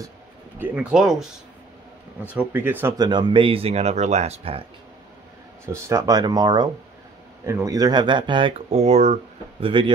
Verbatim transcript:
getting close. Let's hope we get something amazing out of our last pack. So stop by tomorrow, and we'll either have that pack or the video